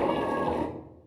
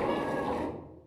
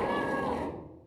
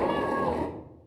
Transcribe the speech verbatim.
(no speech)